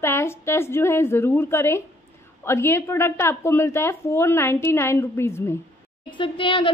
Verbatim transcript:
Patch test जो है ज़रूर करें। और ये प्रोडक्ट आपको मिलता है फोर नाइन्टी नाइन रुपीज़ में, देख सकते हैं। अगर